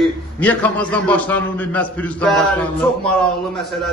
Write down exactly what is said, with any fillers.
Niyə KAMAZ-dan başlanılmır, məhz Pürüzdən başlanılır? Bəli, çox maraqlı məsələdir.